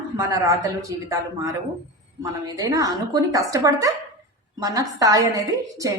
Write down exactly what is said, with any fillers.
మన రాతలు జీవితాలు మారవు. మనం ఏదైనా అనుకొని కష్టపడితే మన స్థాయి అనేది చేంజ్